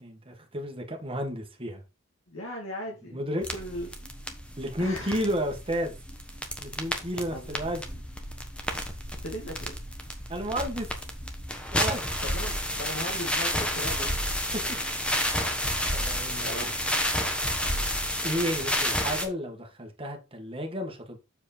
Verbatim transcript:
يعني انت هتختبر ذكاء مهندس فيها يعني عادي مدرك ال... الاتنين كيلو يا استاذ، الاتنين كيلو نفس الوزن. ابتديت كده انا مهندس انا مهندس ايه الحاجة اللي لو دخلتها التلاجة مش هتطلع